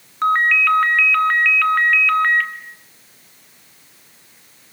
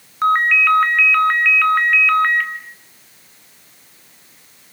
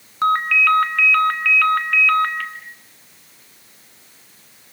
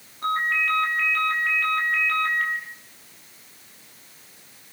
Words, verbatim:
(no speech)